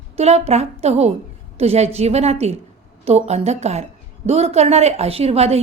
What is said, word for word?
तुला प्राप्त होऊन तुझ्या जीवनातील तो अंधकार दूर करणारे आशीर्वादही